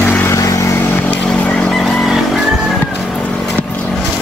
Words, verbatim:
(no speech)